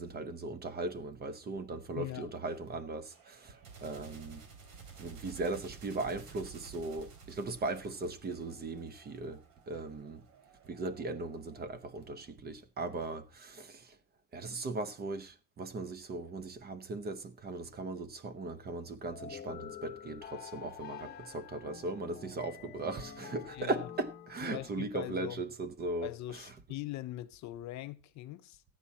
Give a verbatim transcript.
sind halt in so Unterhaltungen, weißt du, und dann verläuft ja. die Unterhaltung anders. Ähm, wie sehr das das Spiel beeinflusst, ist so, ich glaube, das beeinflusst das Spiel so semi viel. Ähm, wie gesagt, die Endungen sind halt einfach unterschiedlich, aber ja, das ist so was, wo ich, was man sich so, wo man sich abends hinsetzen kann und das kann man so zocken und dann kann man so ganz entspannt ins Bett gehen, trotzdem, auch wenn man gerade gezockt hat, weißt du, man ist nicht so aufgebracht. Ja, so League of Legends so, und so. Bei so Spielen mit so Rankings,